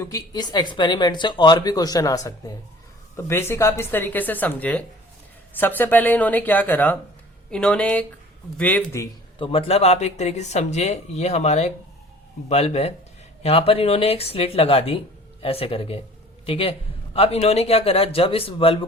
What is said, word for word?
क्योंकि इस एक्सपेरिमेंट से और भी क्वेश्चन आ सकते हैं। तो बेसिक आप इस तरीके से समझे। सबसे पहले इन्होंने क्या करा, इन्होंने एक वेव दी। तो मतलब आप एक तरीके से समझे, ये हमारा एक बल्ब है, यहाँ पर इन्होंने एक स्लिट लगा दी ऐसे करके, ठीक है। अब इन्होंने क्या करा, जब इस बल्ब